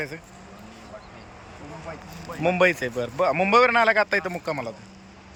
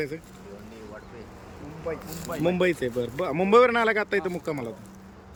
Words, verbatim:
मुंबई मुंबईच आहे. बरं ब मुंबईवरून आला का आता इथं मुक्कामाला?